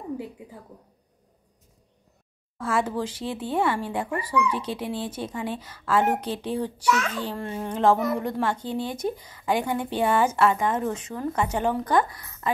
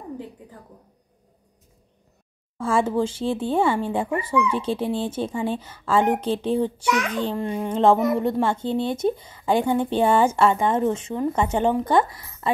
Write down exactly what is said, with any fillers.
দেখতে থাকো। ভাত বসিয়ে দিয়ে আমি দেখো সবজি কেটে নিয়েছি। এখানে আলু কেটে হচ্ছে যে লবণ হলুদ মাখিয়ে নিয়েছি, আর এখানে পেঁয়াজ আদা রসুন কাঁচা লঙ্কা আর